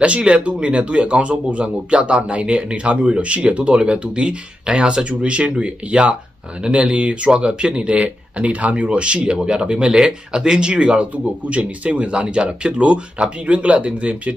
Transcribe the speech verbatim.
လက်ရှိလဲသူ့အနေနဲ့သူ့ရဲ့အကောင်းဆုံးပုံစံကိုပြသနိုင်တဲ့အနေအထားမျိုးတွေတော့ရှိတယ်တိုးတော်လည်းပဲသူဒီ Dia saturation တွေအရာနည်းနည်းလေး struggle ဖြစ်နေတဲ့အနေအထားမျိုးတော့ရှိတယ်ပေါ့ဗျာဒါပေမဲ့လည်းအသင်းကြီးတွေကတော့သူ့ကိုအခုချိန်ကြီးစိတ်ဝင်စားနေကြတာဖြစ်လို့ဒါပြည်တွင်းကလပ်အသင်းအသင်းဖြစ်